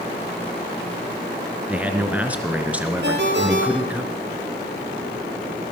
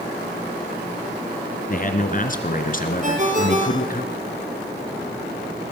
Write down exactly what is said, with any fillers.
They had no aspirators, however, and they couldn't cope.